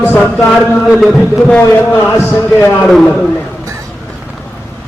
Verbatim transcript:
സർക്കാരിൽ നിന്ന് ലഭിക്കുമോ എന്ന ആശങ്കയാണുള്ളത്.